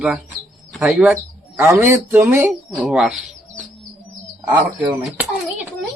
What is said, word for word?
থাকবে আমি তুমি বাস আর কেউ নেই।